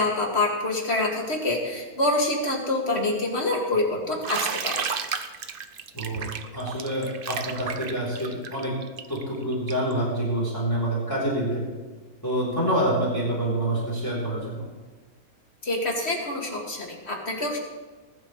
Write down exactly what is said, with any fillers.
বা পাট পরিষ্কার রাখা থেকে বড় সিদ্ধান্ত বা নীতিমালার পরিবর্তন আসতে পারে। আসলে আপনার কাছ থেকে আজকে অনেক তথ্যগুলো জানলাম যেগুলো সামনে আমাদের কাজে দিবে। তো ধন্যবাদ আপনাকে এই ব্যাপারগুলো আমার সাথে শেয়ার করার জন্য। ঠিক আছে, কোনো সমস্যা নেই। আপনাকেও